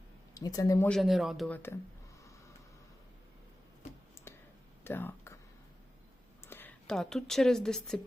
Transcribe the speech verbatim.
І це не може не радувати. Так. Так, тут через дисципліну.